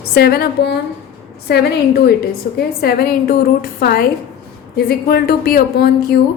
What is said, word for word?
seven upon seven into it is, okay, seven into root five is equal to P upon Q